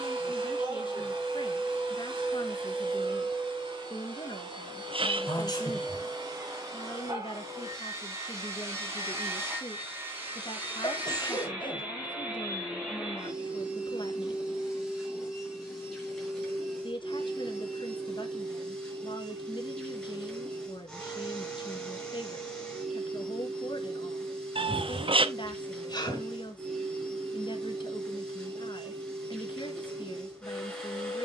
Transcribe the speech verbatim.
negotiation with France, vast promises have been made. The internal terms are namely that a free passage should be granted to the English fleet, but that powerful pressure should also join them in the march towards the Palatinate. The attachment of the Prince to Buckingham, while the timidity of James or the shame of Chamberlain's favour, kept the whole court in awe, the Spanish ambassador, Julio, endeavoured to open the king's eyes, and to cure his fears by instilling